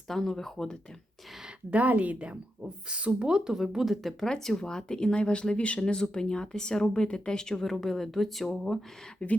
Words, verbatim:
стану виходити. Далі йдемо. В суботу ви будете працювати і найважливіше не зупинятися, робити те, що ви робили до цього, від